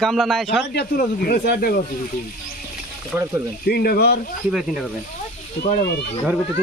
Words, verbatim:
কামলা নাই সব তুলো যদি চারটা ঘর করবেন তিনটা ঘর কি ভাই তিনটা করবেন ঘর ভিতরে